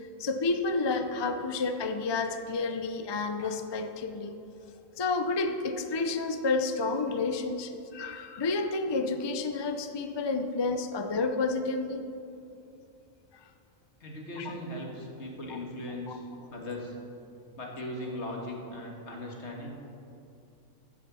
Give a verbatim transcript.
So people learn how to share ideas clearly and respectfully. So good e- expressions build strong relationships. Do you think education helps people influence other positively? Education helps people influence others by using logic and understanding.